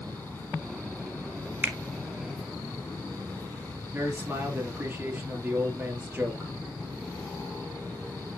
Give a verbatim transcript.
Mary smiled in appreciation of the old man's joke.